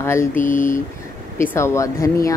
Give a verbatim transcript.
हल्दी, पिसा हुआ धनिया,